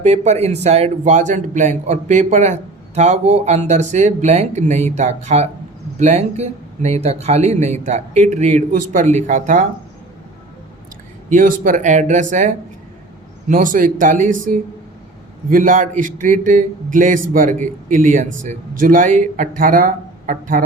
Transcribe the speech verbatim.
Paper inside wasn't blank, और paper था वो अंदर से ब्लैंक नहीं था, खा ब्लैंक नहीं था, खाली नहीं था। इट रीड, उस पर लिखा था, ये उस पर एड्रेस है, नौ सौ इकतालीस विलार्ड स्ट्रीट, ग्लेसबर्ग, इलियंस, जुलाई अट्ठारह अट्ठारह